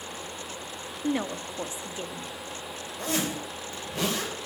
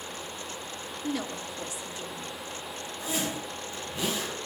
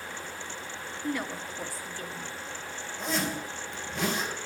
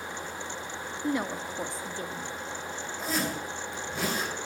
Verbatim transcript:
No, of course he didn't.